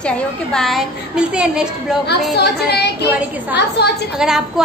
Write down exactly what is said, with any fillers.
चाहिए। Okay bye, मिलते हैं नेक्स्ट ब्लॉग में दिवाली के साथ। आप सोच अगर आपको